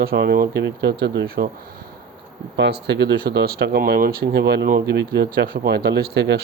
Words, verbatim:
সোনালী মুরগি বিক্রি হচ্ছে দুইশো পাঁচ থেকে দুইশো দশ টাকা। ময়মনসিংহে ব্রয়লার মুরগি বিক্রি হচ্ছে একশো পঁয়তাল্লিশ থেকে